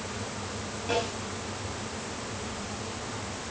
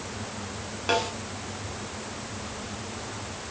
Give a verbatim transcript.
(no speech)